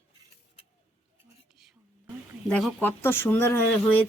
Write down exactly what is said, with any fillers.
দেখো কত সুন্দর হয়েছে।